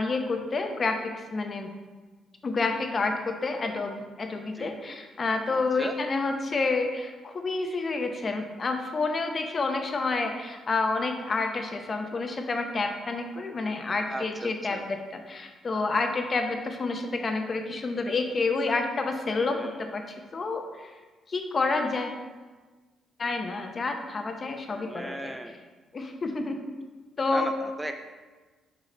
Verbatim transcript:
ইয়ে করতে গ্রাফিক্স মানে গ্রাফিক আর্ট করতে Adobe Adobe তে। আ তো আচ্ছা। এখানে হচ্ছে খুবই ইজি হয়ে গেছে। আ ফোনেও দেখি অনেক সময় আ অনেক আর্ট আসে। সো আমি ফোনের সাথে আমার ট্যাব কানেক্ট করি। মানে আর্টের আচ্ছা, যে আচ্ছা। ট্যাবলেটটা। তো আর্টের ট্যাবলেটটা ফোনের সাথে কানেক্ট করে কি সুন্দর এঁকে ওই আর্টটা আবার সেলও করতে পারছি। তো কি করা যায় না? যা ভাবা যায় সবই করা যায়। হ্যাঁ। তো না, না তা তো এক